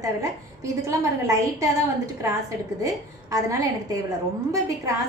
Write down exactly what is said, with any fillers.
தேவையில்லை. இப்போ இதுக்கெல்லாம் பாருங்கள் லைட்டாக தான் வந்துட்டு கிராஸ் எடுக்குது, அதனால் எனக்கு தேவையில்லை. ரொம்ப இப்படி கிராஸ்